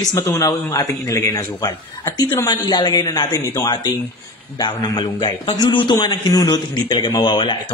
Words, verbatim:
is matunaw yung ating inilagay na asukal. At dito naman ilalagay na natin itong ating dahon ng malunggay. Pagluluto nga ng kinunot, hindi talaga mawawala ito.